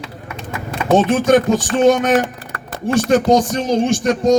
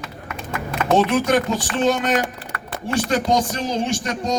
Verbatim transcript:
Од утре почнуваме уште посилно, уште по